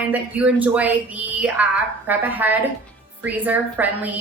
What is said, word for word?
and that you enjoy the uh, Prep Ahead freezer friendly